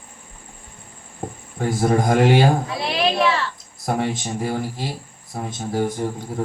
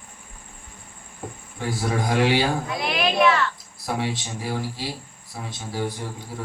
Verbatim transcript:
Praise the lord, హల్లెలూయా. సమయం ఇచ్చిన దేవునికి, సమయం ఇచ్చిన దైవ సేవకులకి